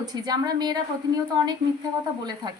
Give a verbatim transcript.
বলছি যে আমরা মেয়েরা প্রতিনিয়ত অনেক মিথ্যা কথা বলে থাকি।